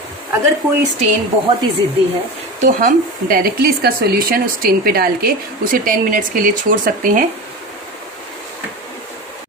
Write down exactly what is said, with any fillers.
अगर कोई स्टेन बहुत ही जिद्दी है तो हम डायरेक्टली इसका सॉल्यूशन उस स्टेन पे डाल के उसे टेन मिनट्स के लिए छोड़ सकते हैं।